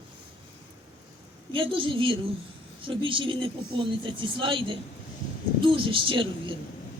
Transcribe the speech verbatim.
Я дуже вірю, що більше він не поповниться ці слайди. Дуже щиро вірю.